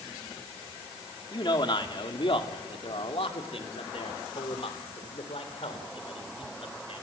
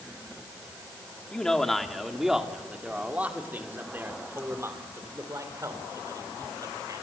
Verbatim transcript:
You know and I know, and we all know, that there are a lot of things that there are for months that look like hell to somebody who doesn't understand.